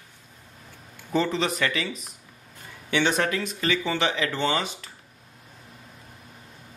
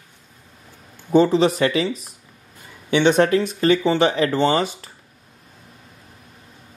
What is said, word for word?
Go to the settings. In the settings, click on the advanced.